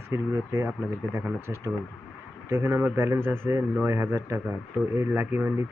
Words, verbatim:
আজকের ভিডিওতে আপনাদেরকে দেখানোর চেষ্টা করব। তো এখানে আমার ব্যালেন্স আছে নয় হাজার টাকা। তো এই লাকি মানি